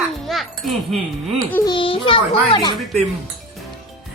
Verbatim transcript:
อือหืออร่อยมากจริงนะพี่ติม